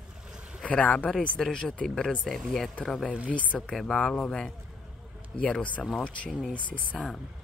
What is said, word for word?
hrabar izdržati brze vjetrove, visoke valove, jer u samoći nisi sam.